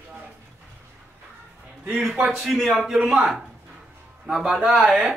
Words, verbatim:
Hii ilikuwa chini ya Mjerumani na baadaye